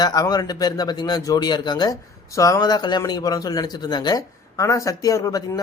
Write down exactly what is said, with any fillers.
அவங்க ரெண்டு பேரும் தான் பார்த்தீங்கன்னா ஜோடியாக இருக்காங்க. ஸோ அவங்க தான் கல்யாணம் பண்ணிக்க போகிறான்னு சொல்லி நினச்சிட்டு இருந்தாங்க. ஆனால் சக்தி அவர்கள் பார்த்தீங்கன்னா